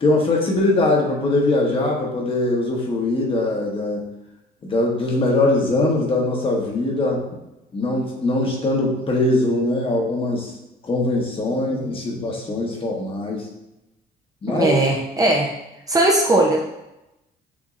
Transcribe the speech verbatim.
ter uma flexibilidade para poder viajar, para poder usufruir da, da, da- dos melhores anos da nossa vida, não, não estando preso, né, a algumas convenções e situações formais. Mas É, é. São escolhas.